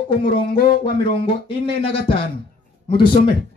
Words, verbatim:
umurongo wa mirongo ine na gatanu mudusomere.